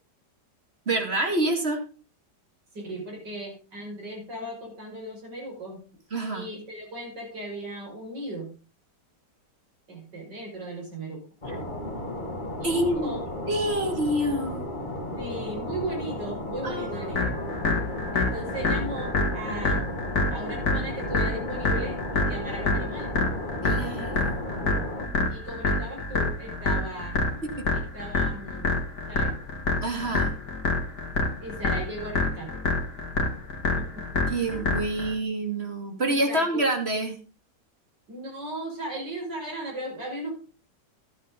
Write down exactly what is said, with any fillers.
¿Verdad? ¿Y eso? Sí, porque Andrés estaba cortando los semerucos Ajá. y se dio cuenta que había un nido este, dentro de los semerucos. Y ¿En no, serio? sí, muy bonito, muy bonito el nido. Entonces llamó a, a una hermana que estuviera disponible y que amara a los animales. Claro. Y como no estabas tú, estaba, estaba mm, Sarai. Ajá. Y Sarai llegó a rescatarlo. Qué bueno. Pero ya estaban Sarai, grandes. no, o sea, el nido estaba grande, pero había unos